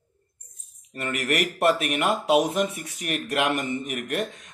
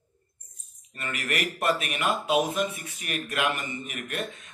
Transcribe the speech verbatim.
இதனுடைய வெயிட் பார்த்தீங்கன்னா thousand sixty eight gram இருக்கு.